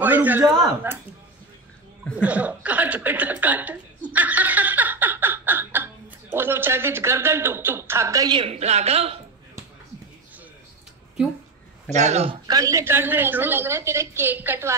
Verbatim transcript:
अबे रुक जा। काट बेटा काट। वो तो शायद गर्दन टुक टुक थक गई है राघव। क्यों? चलो कर दे कर दे। लग रहा है तेरे केक कटवा